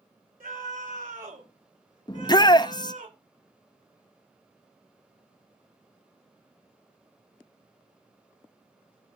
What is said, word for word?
No! Pass!